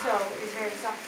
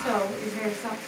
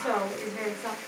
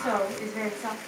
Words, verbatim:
So it's very soft.